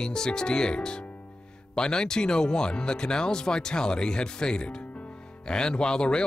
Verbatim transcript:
nineteen sixty-eight. By nineteen oh one, the canal's vitality had faded, and while the rail